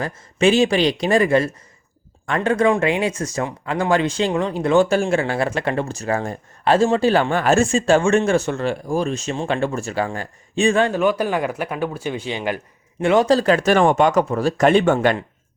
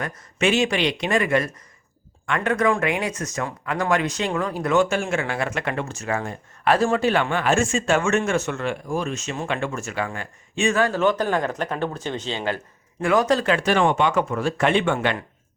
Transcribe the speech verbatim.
பெரிய பெரிய கிணறுகள், அண்டர் கிரவுண்ட் ட்ரைனேஜ் சிஸ்டம், அந்த மாதிரி விஷயங்களும் இந்த லோத்தல்ங்கிற நகரத்தில் கண்டுபிடிச்சிருக்காங்க. அது மட்டும் இல்லாமல் அரிசி தவிடுங்கிற சொல்கிற ஒரு விஷயமும் கண்டுபிடிச்சிருக்காங்க. இதுதான் இந்த லோத்தல் நகரத்தில் கண்டுபிடிச்ச விஷயங்கள். இந்த லோத்தலுக்கு அடுத்து நம்ம பார்க்க போகிறது கலிபங்கன்.